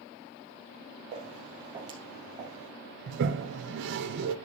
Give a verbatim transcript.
(no speech)